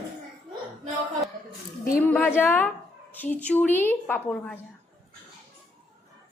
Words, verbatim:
ডিম ভাজা, খিচুড়ি, পাঁপড় ভাজা।